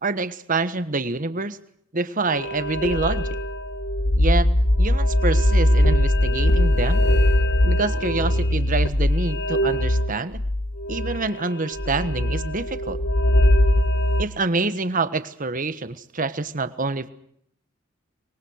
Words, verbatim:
or the expansion of the universe defy everyday logic. Yet, humans persist in investigating them because curiosity drives the need to understand, even when understanding is difficult. It's amazing how exploration stretches not only